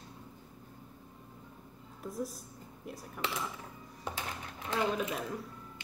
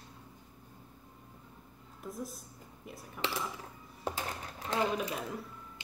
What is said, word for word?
Does this? Yes, it comes off. That would have been